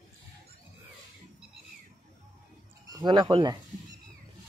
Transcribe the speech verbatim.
Gana खोलना है।